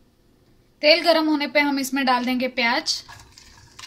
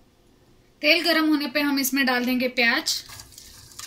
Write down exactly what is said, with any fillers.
तेल गर्म होने पे हम इसमें डाल देंगे प्याज।